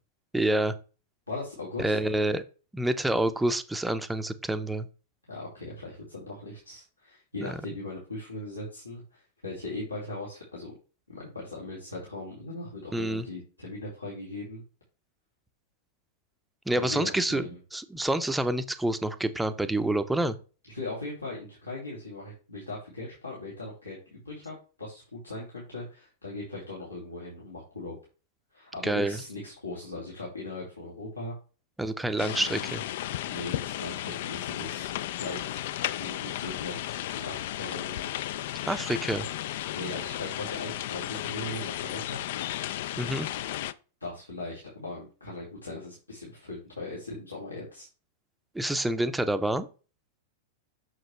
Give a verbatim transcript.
Ja, War das August? äh, Mitte August bis Anfang September. Ja, okay, vielleicht wird es dann doch nichts. Je Ja, nachdem, wie meine Prüfungen setzen, werde ich ja eh bald herausfinden. Also, ich meine, bald ist Anmeldezeitraum und danach wird auch irgendwann mm. die Termine freigegeben. Nee, aber Je sonst gehst du, nachdem. s- sonst ist aber nichts groß noch geplant bei dir Urlaub, oder? Ich will auf jeden Fall in die Türkei gehen, deswegen mache ich, will ich dafür Geld sparen. Und wenn ich da noch Geld übrig habe, was gut sein könnte, dann gehe ich vielleicht doch noch irgendwo hin und mache Urlaub. Aber Geil. nichts, nichts Großes. Also ich glaube innerhalb von Europa. Also keine Langstrecke. Nee, das Langstreckenmäßiges. Vielleicht Südsyrien, Afrika oder so. Afrika. Nee, also ich weiß quasi Aus Außensyrien, also Ost. Mhm. Das vielleicht, aber kann halt gut sein, dass es ein bisschen befüllt und teuer ist im Sommer jetzt. Ist es im Winter da warm?